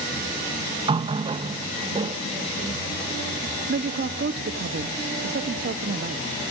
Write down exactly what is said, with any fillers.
Mas de qual fonte que acabou? Você tem que falar com a